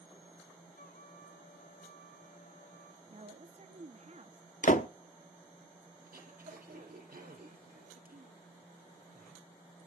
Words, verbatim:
No, it was certainly in the house.